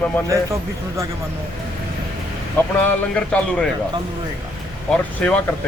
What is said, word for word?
चौबीस रोजा के बनो अपना लंगर चालू रहेगा चालू रहेगा और सेवा करते